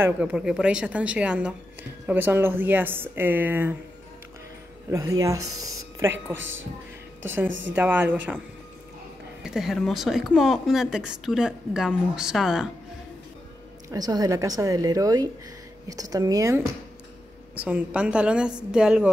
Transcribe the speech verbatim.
porque por ahí ya están llegando lo que son los días eh, los días frescos, entonces necesitaba algo ya. Este es hermoso, es como una textura gamosada. Eso es de la casa de Leroy. Y estos también son pantalones de algodón.